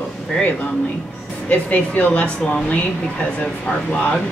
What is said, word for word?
very lonely. If they feel less lonely because of our vlog,